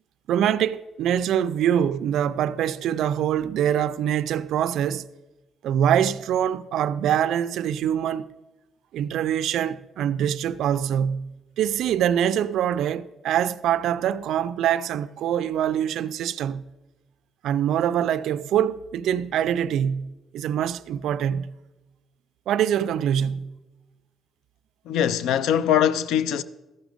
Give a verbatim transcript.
Romantic natural view, the perspective, the whole there of nature process, the wise tone or balanced human intervention and distrib also. To see the nature product as part of the complex and co-evolution system and moreover like a food within identity is a most important. What is your conclusion? Yes, natural products teach us